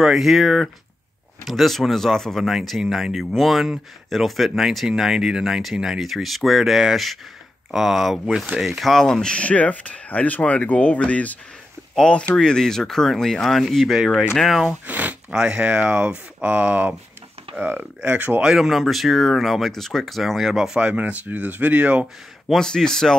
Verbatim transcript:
Right here, this one is off of a nineteen ninety-one. It'll fit nineteen ninety to nineteen ninety-three square dash uh, with a column shift. I just wanted to go over these. All three of these are currently on eBay right now. I have uh, uh, actual item numbers here, and I'll make this quick because I only got about five minutes to do this video. Once these sell,